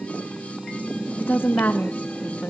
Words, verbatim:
It doesn't matter.